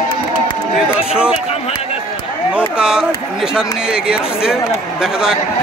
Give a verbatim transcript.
প্রিয় দর্শক, নৌকা নিশান নিয়ে এগিয়ে আসছে, দেখা যাক